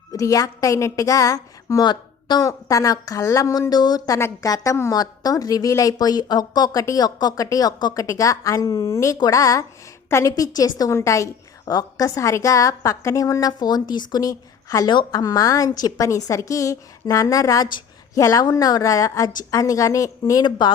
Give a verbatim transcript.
React అయినట్టుగా మొత్తం తన కళ్ళ ముందు తన గతం మొత్తం రివీల్ అయిపోయి ఒక్కొక్కటి ఒక్కొక్కటి ఒక్కొక్కటిగా అన్నీ కూడా కనిపించేస్తూ ఉంటాయి. ఒక్కసారిగా పక్కనే ఉన్న ఫోన్ తీసుకుని హలో అమ్మా అని చెప్పనేసరికి నాన్న రాజ్ ఎలా ఉన్నావు రాజ్ అనగానే నేను బా